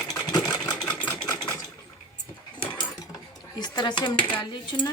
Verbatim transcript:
इस तरह से हम निकाल लिए चुना।